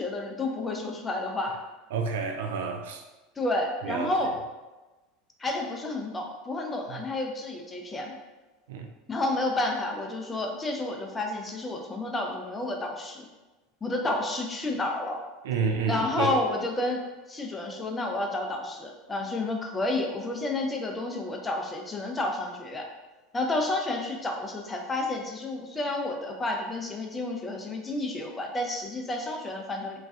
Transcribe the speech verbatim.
学的人都不会说出来的话。OK， 嗯哼。对，然后孩子不是很懂，不很懂呢，他又质疑这篇。嗯。然后没有办法，我就说，这时候我就发现，其实我从头到尾就没有个导师，我的导师去哪儿了？嗯。然后我就跟系主任说，那我要找导师。导师说可以。我说现在这个东西我找谁？只能找商学院。然后到商学院去找的时候，才发现其实虽然我的话题跟行为金融学和行为经济学有关，但实际在商学院的范畴里